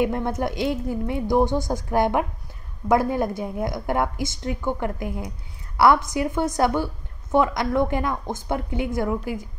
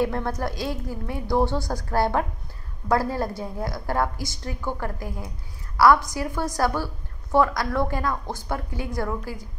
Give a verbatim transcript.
में मतलब एक दिन में दो सौ सब्सक्राइबर बढ़ने लग जाएंगे अगर आप इस ट्रिक को करते हैं। आप सिर्फ सब फॉर अनलॉक है ना, उस पर क्लिक ज़रूर